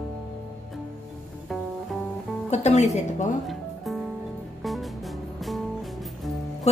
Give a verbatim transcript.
கொத்தமல்லி சேர்த்துப்போம்.